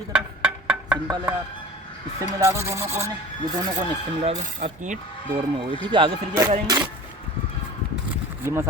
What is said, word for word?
Simple है यार, इससे मिला दो दोनों कोने, ये दोनों कोने इससे मिला दो, आपकी ईंट दौर में होगी। ठीक है, आगे फिर क्या करेंगे, ये मसाला